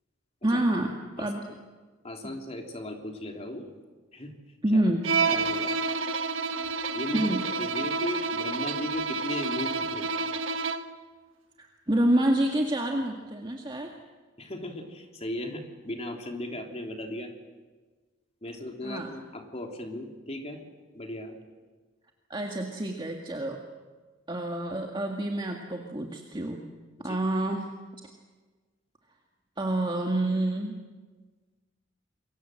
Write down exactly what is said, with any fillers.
हाँ, तो अब आसान आसान सा एक सवाल पूछ लेता हूँ। शायद हुँ। पता होगा। ये मुझे हुँ। बता दीजिए कि ब्रह्मा जी के कितने मुख थे? ब्रह्मा जी के चार मुख थे ना शायद? सही है, बिना ऑप्शन देके आपने बता दिया। मैं सोचूंगा हाँ। आपको ऑप्शन दूं, ठीक है। बढ़िया। अच्छा ठीक है चलो। अ, अभी मैं आपको पूछती हूँ। अ, जी। अम,